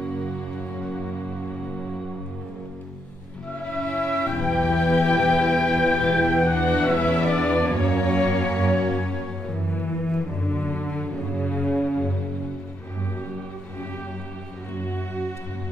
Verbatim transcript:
(no speech)